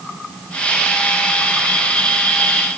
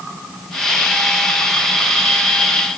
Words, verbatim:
(no speech)